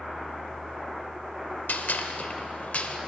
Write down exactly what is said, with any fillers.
(no speech)